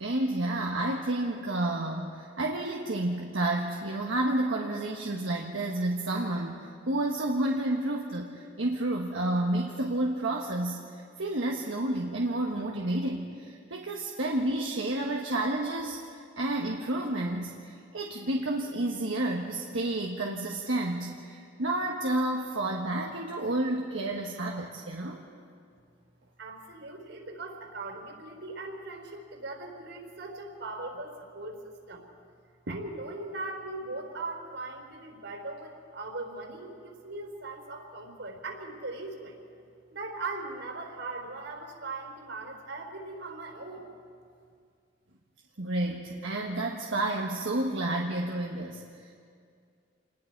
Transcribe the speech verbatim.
And yeah, I think, uh, I really think that, you know, having the conversations like this with someone who also want to improve the improve uh, makes the whole process feel less lonely and more motivating. Because when we share our challenges and improvements, it becomes easier to stay consistent, not uh, fall back into old careless habits, you know. Absolutely, because accountability and friendship together create such a powerful support system. And knowing that we both are trying to be better with our money gives me a sense of comfort and encouragement that I never had when I was trying to manage everything on my own. Great, and that's why I'm so glad we are doing this.